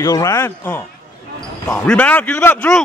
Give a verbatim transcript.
He goes Ryan. Uh. Oh, rebound. Get him up, Drew.